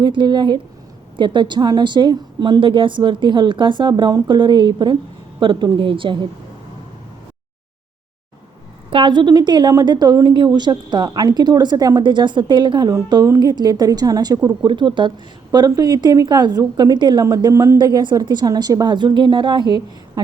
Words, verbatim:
घेतलेले आहेत ते आता छान असे मंद गॅसवरती हलकासा ब्राऊन कलर येईपर्यंत परतून घ्यायचे आहेत. काजू तुम्ही तेलामध्ये तळून घेऊ शकता. आणखी थोडंसं त्यामध्ये जास्त तेल घालून तळून घेतले तरी छान असे कुरकुरीत होतात. परंतु इथे मी काजू कमी तेलामध्ये मंद गॅसवरती छान असे भाजून घेणार आहे.